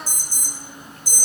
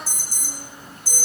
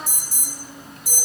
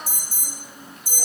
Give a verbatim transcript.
(no speech)